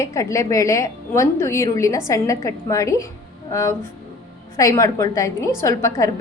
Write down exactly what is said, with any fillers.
ಕಡಲೆಬೇಳೆ, ಒಂದು ಈರುಳ್ಳಿನ ಸಣ್ಣ ಕಟ್ ಮಾಡಿ ಫ್ರೈ ಮಾಡ್ಕೊಳ್ತಾ ಇದ್ದೀನಿ. ಸ್ವಲ್ಪ ಕರ್ಬೇ